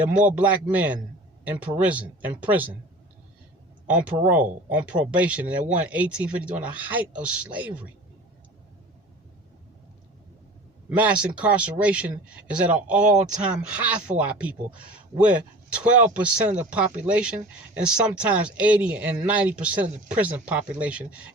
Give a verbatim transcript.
There are more black men in prison, in prison, on parole, on probation, than there were in eighteen fifty during the height of slavery. Mass incarceration is at an all-time high for our people. We're twelve percent of the population, and sometimes eighty and ninety percent of the prison population